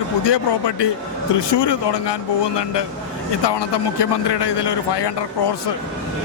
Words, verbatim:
പുതിയ പ്രോപ്പർട്ടി തൃശ്ശൂർ തുടങ്ങാൻ പോകുന്നുണ്ട്. ഇത്തവണത്തെ മുഖ്യമന്ത്രിയുടെ ഇതിലൊരു ഫൈവ് ഹൺഡ്രഡ് ക്രോർസ്